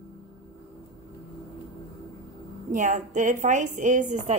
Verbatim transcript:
Yeah, the advice is, is that